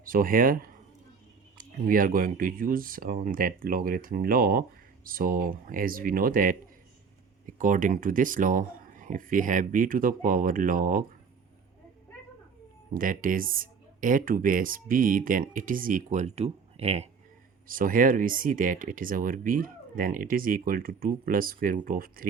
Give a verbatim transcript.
So here we are going to use um, that logarithm law. So as we know that according to this law, if we have b to the power log, that is a to base b, then it is equal to a. So here we see that it is our b, then it is equal to two plus square root of three